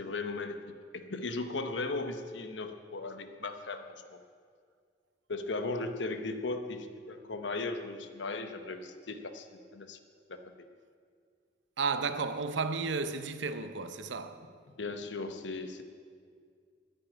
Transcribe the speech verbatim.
C'est vraiment magnifique. Et je compte vraiment visiter une autre fois avec ma femme, justement. Parce qu'avant, j'étais avec des potes et j'étais pas encore marié. Aujourd'hui, je suis marié, j'aimerais visiter faire cette destination de la famille. Ah, d'accord. En famille, euh, c'est différent, quoi. C'est ça. Bien sûr, c'est, c'est